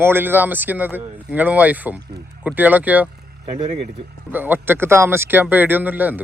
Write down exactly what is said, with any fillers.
മോളിൽ താമസിക്കുന്നത് നിങ്ങളും വൈഫും കുട്ടികളൊക്കെയോ? രണ്ടുപേരും കെട്ടിച്ചു. ഒറ്റക്ക് താമസിക്കാൻ പേടിയൊന്നുമില്ല? എന്ത്